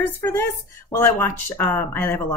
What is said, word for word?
for this? Well, I watch, um, I have a lot